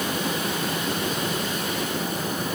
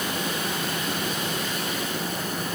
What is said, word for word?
(no speech)